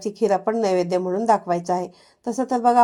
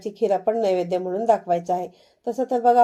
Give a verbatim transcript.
खीर आपण नैवेद्य म्हणून दाखवायचं आहे. तसं तर बघा